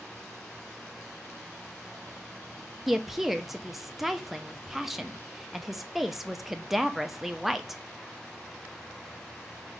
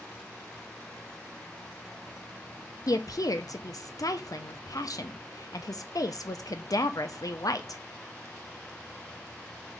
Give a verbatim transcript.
He appeared to be stifling with passion, and his face was cadaverously white.